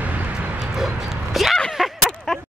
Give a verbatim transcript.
Yeah!